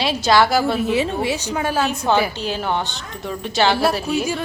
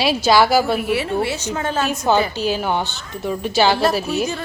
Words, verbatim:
ಜಾಗ ಬಂದು ಏನು ವೇಸ್ಟ್ ಮಾಡಲ್ಲ ಅನ್ಸುತ್ತೆ. ಏನು ಅಷ್ಟು ದೊಡ್ಡ ಜಾಗದಲ್ಲಿ